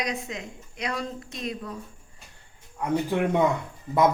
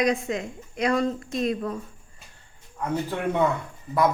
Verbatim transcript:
গেছে এখন কি হইব আমি তোর মা বাপ